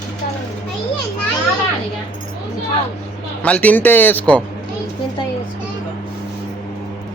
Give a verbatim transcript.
మళ్ళీ తింటే వేసుకో.